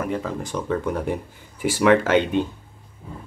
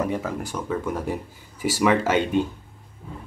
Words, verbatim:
Ang tinatawag na software po natin, si Smart I D.